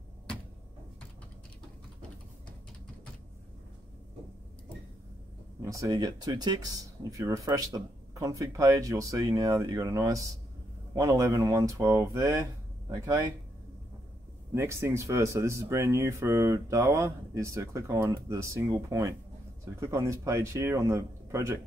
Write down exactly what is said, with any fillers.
You'll see you get two ticks. If you refresh the config page, you'll see now that you've got a nice one eleven and one twelve there. Okay. Next things first, so this is brand new for Dahua, is to click on the single point. So click on this page here on the project